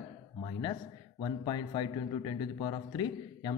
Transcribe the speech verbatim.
minus one point five two into ten to the power of three m